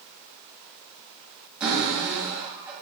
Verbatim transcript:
(no speech)